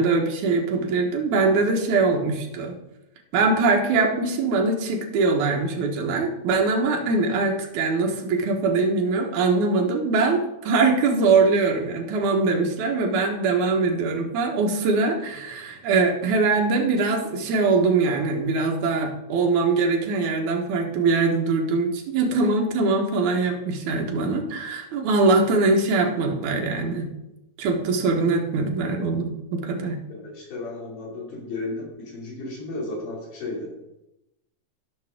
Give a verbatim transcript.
Böyle bir şey yapabilirdim. Bende de şey olmuştu. Ben parkı yapmışım, bana çık diyorlarmış hocalar. Ben ama hani artık yani nasıl bir kafadayım bilmiyorum, anlamadım. Ben parkı zorluyorum yani, tamam demişler ve ben devam ediyorum falan. O sıra e, herhalde biraz şey oldum yani, biraz daha olmam gereken yerden farklı bir yerde durduğum için ya tamam tamam falan yapmışlardı bana. Ama Allah'tan hani şey yapmadılar yani. Çok da sorun etmediler onu, o kadar. İşte ben ondan ötürü gerildim. Üçüncü girişimde de zaten artık şeydi.